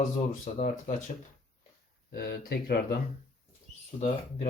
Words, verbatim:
fazla olursa da artık açıp e, tekrardan suda biraz